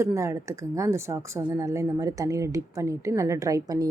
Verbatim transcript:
இருந்தால் எடுத்துக்கோங்க. அந்த சாக்ஸை வந்து நல்லா இந்த மாதிரி தண்ணியில் டிப் பண்ணிவிட்டு நல்லா ட்ரை பண்ணி